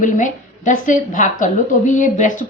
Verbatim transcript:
में दस से भाग कर लो तो भी ये ब्रेस्ट